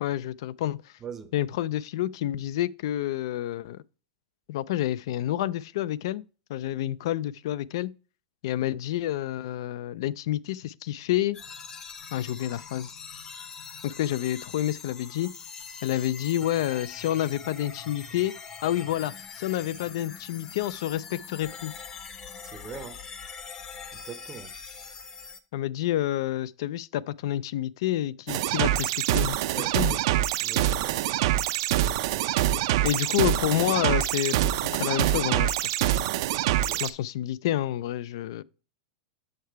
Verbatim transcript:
Ouais, je vais te répondre. Vas-y. J'ai une prof de philo qui me disait que. Je me rappelle, j'avais fait un oral de philo avec elle. Enfin, j'avais une colle de philo avec elle. Et elle m'a dit euh, l'intimité, c'est ce qui fait. Ah, j'ai oublié la phrase. En tout cas, j'avais trop aimé ce qu'elle avait dit. Elle avait dit, ouais, euh, si on n'avait pas d'intimité. Ah oui, voilà. Si on n'avait pas d'intimité, on se respecterait plus. C'est vrai, hein. Exactement. Elle m'a dit, euh, si t'as vu, si t'as pas ton intimité, qui, qui va te respecter? Et du coup, pour moi, euh, c'est c'est la même chose. Hein. Ma sensibilité, hein, en vrai, je.